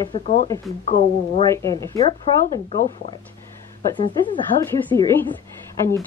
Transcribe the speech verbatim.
difficult if you go right in. If you're a pro, then go for it. But since this is a how-to series and you